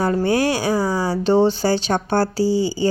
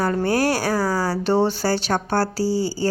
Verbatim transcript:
நாலுமே தோசை சப்பாத்தி